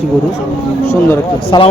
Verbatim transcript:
গরু সুন্দর একটা সালাম